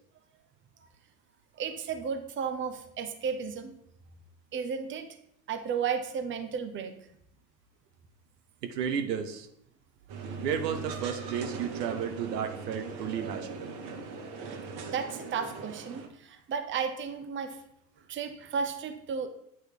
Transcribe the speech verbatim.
It's a good form of escapism, isn't it? I provides a mental break. It really does. Where was the first place you traveled to that felt truly magical? That's a tough question, but I think my f- trip, first trip to